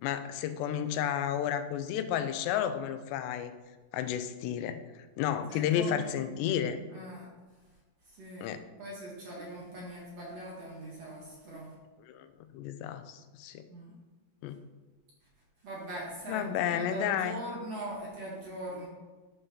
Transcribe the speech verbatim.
Ma se comincia ora così e poi al liceo come lo fai a gestire? No, ti E devi far poi, sentire. eh, sì, Eh, poi se c'ha le compagnie sbagliate è un disastro. un disastro, sì. Mm. Mm. Vabbè, Va senti, io bene, ti dai. aggiorno e ti aggiorno.